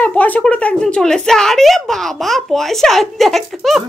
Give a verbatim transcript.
পয়সা করে তো একজন চলে এসছে। আরে বাবা পয়সা দেখো